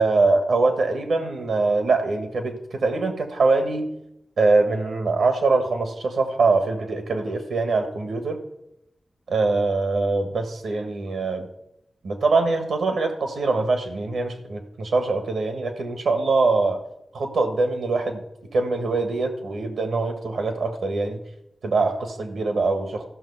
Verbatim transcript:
هو تقريبا آه، لا يعني كانت كانت تقريبا كانت حوالي آه، من عشرة ل خمستاشر صفحة في البي دي كبي دي اف يعني على الكمبيوتر. آه، بس يعني آه، طبعا هي تعتبر حاجات قصيرة، ما ينفعش ان هي مش ما تتنشرش او كده يعني، لكن ان شاء الله خطة قدام ان الواحد يكمل الهواية ديت ويبدأ ان هو يكتب حاجات اكتر يعني، تبقى قصة كبيرة بقى وشخص